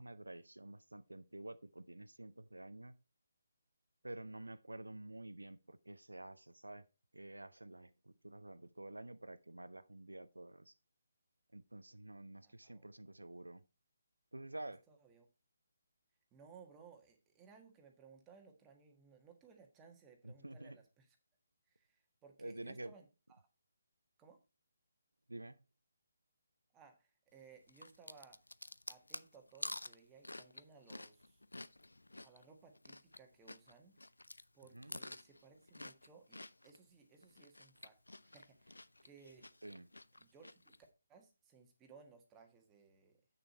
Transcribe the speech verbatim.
una tradición bastante antigua, tipo tiene cientos de años, pero no me acuerdo muy bien por qué se hace, ¿sabes? Que hacen las esculturas durante todo el año para quemarlas un día todas. Entonces no, no estoy cien por Wow. ciento seguro. ¿Tú sí sabes? Es todavía. No, bro, e- era algo que me preguntaba el otro año y no, no tuve la chance de preguntarle a las personas. Eh, Porque yo Tienes estaba que... en... ah, ¿cómo? Dime. Ah, eh, yo estaba atento a todo lo que veía y también a los, a la ropa típica que usan, Ujú. porque se parece mucho, y eso sí, eso sí es un fact, que Sí. George Lucas se inspiró en los trajes de,